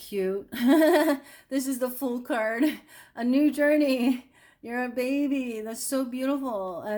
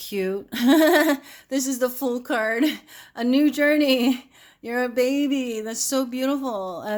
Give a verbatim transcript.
Cute. This is the full card. A new journey. You're a baby. That's so beautiful.